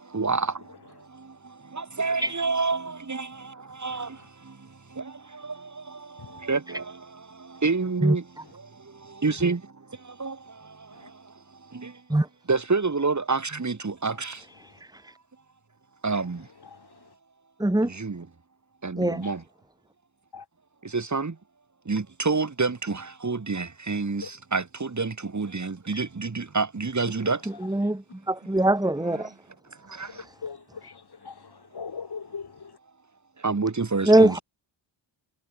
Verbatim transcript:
Wow. Okay. In you see, the Spirit of the Lord asked me to ask um Mm-hmm. you and your Yeah. mom. He said, son, you told them to hold their hands. I told them to hold their hands. Did you, did you, uh, do you guys do that? No, we haven't yet. I'm waiting for a No, response.